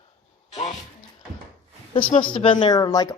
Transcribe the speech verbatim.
This must have been their, like,